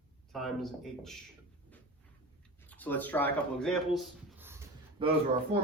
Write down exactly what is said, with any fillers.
times h. So let's try a couple examples. Those are our formulas.